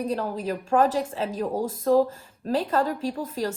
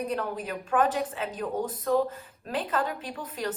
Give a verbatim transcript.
it on with your projects, and you also make other people feel